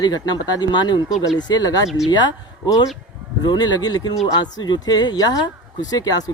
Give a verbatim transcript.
घटना बता दी। माँ ने उनको गले से लगा लिया और रोने लगी, लेकिन वो आंसू जो थे यह खुशी के आंसू